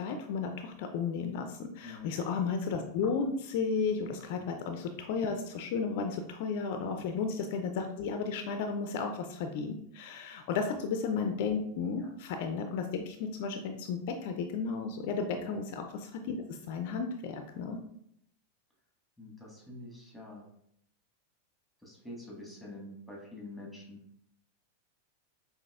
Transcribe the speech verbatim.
Kleid von meiner Tochter umnähen lassen. Und ich so: „Ah, meinst du, das lohnt sich? Und das Kleid war jetzt auch nicht so teuer, es ist zwar schön, aber war nicht so teuer oder vielleicht lohnt sich das gar nicht.“ Dann sagte sie: „Ja, aber die Schneiderin muss ja auch was verdienen.“ Und das hat so 'n bisschen mein Denken verändert und das denke ich mir zum Beispiel, wenn ich zum Bäcker gehe, genauso. Ja, der Bäcker muss ja auch was verdienen. Das ist sein Handwerk, ne? Hm, das finde ich ja das fehlt so bisschen in bei vielen Menschen.